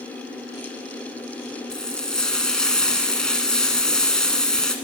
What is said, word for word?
(no speech)